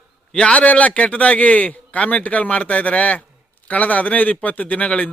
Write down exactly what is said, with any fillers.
ಯಾರೆಲ್ಲ ಕೆಟ್ಟದಾಗಿ ಕಾಮೆಂಟ್ಗಳು ಮಾಡ್ತಾ ಇದ್ದಾರೆ ಕಳೆದ ಹದಿನೈದು ಇಪ್ಪತ್ತು ದಿನಗಳಿಂದ